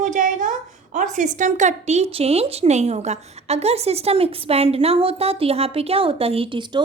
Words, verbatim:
हो जाएगा और सिस्टम का टी चेंज नहीं होगा। अगर सिस्टम एक्सपैंड ना होता तो यहाँ पे क्या होता, हीट स्टोर